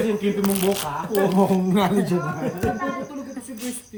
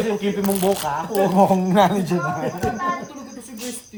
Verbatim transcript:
Yung kimpi mong buka ako. Oo nga, medyo na. Tulog ito si Bestie.